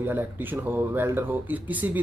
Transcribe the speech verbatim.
या इलेक्ट्रीशियन हो, वेल्डर हो, किसी भी